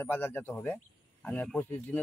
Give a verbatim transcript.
বাজারজাত হবে। আমি পঁচিশ দিনে